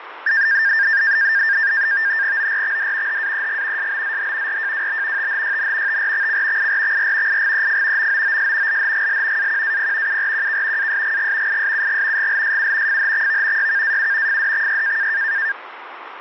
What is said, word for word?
(no speech)